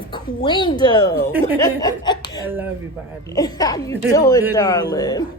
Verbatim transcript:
Queendom. I love you, Bobby. How you doing, darling?